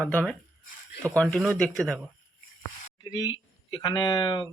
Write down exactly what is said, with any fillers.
মাধ্যমে। তো কন্টিনিউ দেখতে থাকো। এখানে